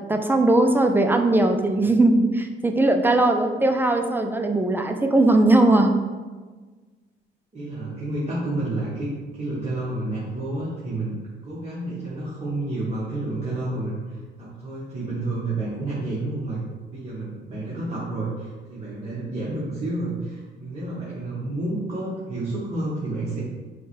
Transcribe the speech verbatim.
tập xong đố xong rồi về ăn nhiều thì thì cái lượng calo nó tiêu hao đi, xong rồi nó lại bù lại, thế cũng bằng nhau à. Ý là cái nguyên tắc của mình là cái cái lượng calo mình nạp vô á, thì mình cố gắng để cho nó không nhiều bằng cái lượng calo mà mình tập thôi. Thì bình thường thì bạn cũng nạp vậy đúng không, mà bây giờ mình bạn đã có tập rồi thì bạn đã giảm được một xíu rồi. Nếu mà bạn ờ, muốn có hiệu suất hơn thì bạn sẽ